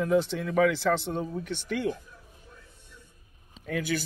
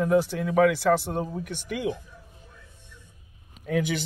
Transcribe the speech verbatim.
Send us to anybody's house so that we can steal. Angie's